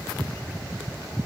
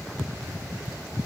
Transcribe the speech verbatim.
(no speech)